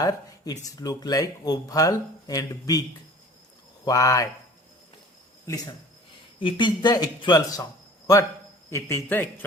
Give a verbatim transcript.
It's look like oval and big. Why? Listen. It is the actual song. What? It is the actual